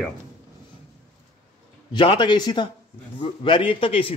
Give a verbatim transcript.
यहां तक एसी था, वेरिएक तक एसी